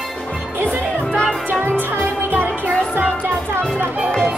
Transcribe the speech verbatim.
Isn't it about darn time we got a carousel downtown for the whole